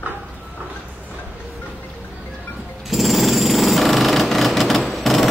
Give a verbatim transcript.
(no speech)